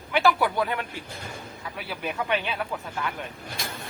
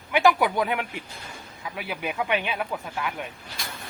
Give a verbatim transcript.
ไม่ต้องกดวนให้มันปิดครับเราเหยียบเบรกเข้าไปอย่างเงี้ยแล้วกดสตาร์ทเลย